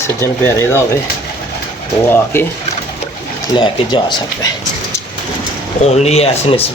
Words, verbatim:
सज्जन प्यारे का होवे वो आके लैके जा सकता है ओनली ऐस